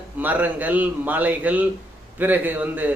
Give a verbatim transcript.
மரங்கள், மலைகள், பிறகு வந்து